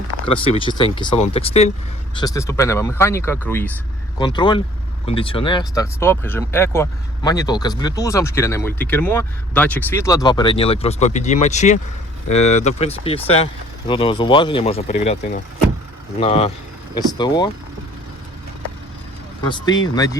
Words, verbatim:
Красивий, чистенький салон текстиль, шестиступенева механіка, круїз, контроль, кондиціонер, старт-стоп, режим еко, магнітолка з блютузом, шкіряне мультикермо, датчик світла, два передні електросклопідіймачі. Е, да, в принципі, і все. Жодного зауваження, можна перевіряти на, на ес те о. Простий, надійний.